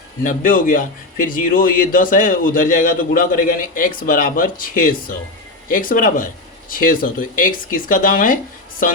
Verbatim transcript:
नब्बे हो गया। फिर जीरो ये दस है उधर जाएगा तो गुणा करेगा यानी एक्स बराबर छः सौ, एक्स बराबर छः सौ। तो एक्स किसका दाम है?